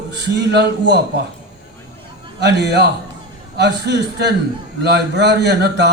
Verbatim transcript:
Silal Uapa, Alia, Assistant Librarian at